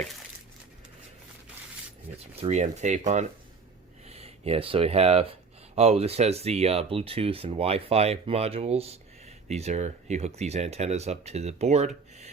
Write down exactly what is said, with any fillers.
Get some three M tape on it. Yeah, so we have, oh, this has the uh, Bluetooth and Wi-Fi modules. These are, you hook these antennas up to the board,